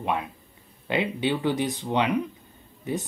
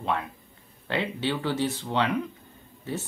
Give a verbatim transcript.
one, right? Due to this one, this